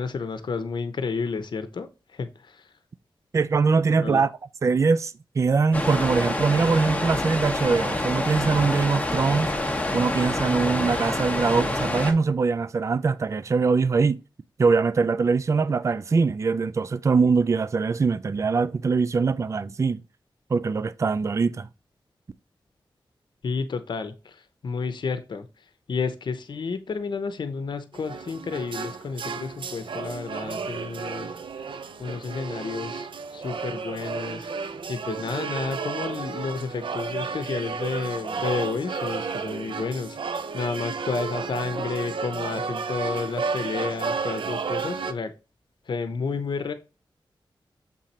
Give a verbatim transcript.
hacer unas cosas muy increíbles, ¿cierto? Que cuando uno tiene Pero, plata, series quedan, porque por ejemplo, mira por ejemplo la serie de H B O, si uno piensa en un Game of Thrones, uno piensa en un La Casa del Dragón, esas vainas no se podían hacer antes hasta que H B O dijo, hey, yo voy a meter la televisión la plata del cine, y desde entonces todo el mundo quiere hacer eso y meterle a la televisión la plata del cine, porque es lo que está dando ahorita. sí, total, muy cierto. Y es que sí terminan haciendo unas cosas increíbles con ese presupuesto, la verdad, tienen unos escenarios súper buenos. Y pues nada, nada como el- los efectos especiales de, de The Voice son están muy buenos. Nada más toda esa sangre, cómo hacen todas las peleas, todas esas cosas, o sea, se ve muy, muy re-